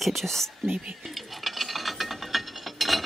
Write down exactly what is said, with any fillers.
could just maybe